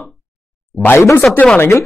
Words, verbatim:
Bible സത്യമാണെങ്കിൽ